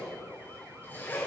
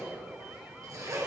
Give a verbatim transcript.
(no speech)